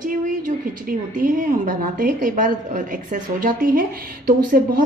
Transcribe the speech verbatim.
बची हुई जो खिचड़ी होती है हम बनाते हैं, कई बार एक्सेस हो जाती है तो उससे बहुत